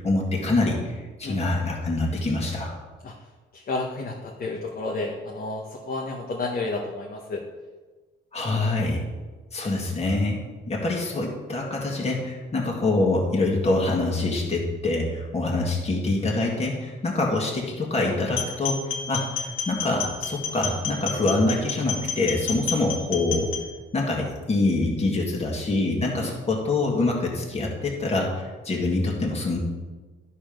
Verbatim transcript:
思ってかなり気が楽になってきました。あ、気が楽になったっていうところで、あの、そこはね、ほんと何よりだと思います。はい。そうですね。やっぱりそういった形で、なんかこう、いろいろと話してって、お話聞いていただいて、なんかご指摘とかいただくと、あ、なんか、そっか、なんか不安だけじゃなくて、そもそもこう、なんかいい技術だし、なんかそことうまく付き合ってったら、自分にとってもすん